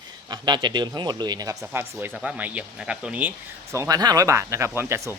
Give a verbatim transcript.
อ่ะน่าจะเดิมทั้งหมดเลยนะครับสภาพสวยสภาพใหม่เอี่ยมนะครับตัวนี้ สองพันห้าร้อย บาทนะครับพร้อมจัดส่ง